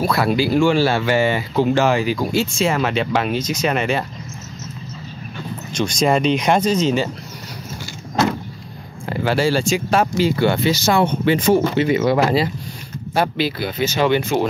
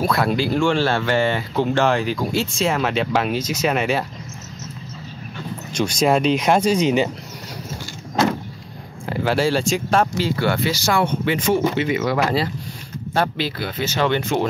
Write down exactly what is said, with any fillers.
Cũng khẳng định luôn là về cùng đời thì cũng ít xe mà đẹp bằng như chiếc xe này đấy ạ. Chủ xe đi khá giữ gìn đấy. Và đây là chiếc táp bi cửa phía sau bên phụ quý vị và các bạn nhé. Táp bi cửa phía sau bên phụ này.